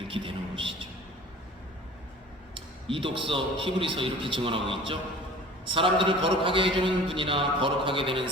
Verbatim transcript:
이렇게 되는 것이죠. 이 독서 히브리서 이렇게 증언하고 있죠. 사람들을 거룩하게 해주는 분이나 거룩하게 되는